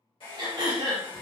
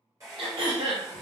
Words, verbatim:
(no speech)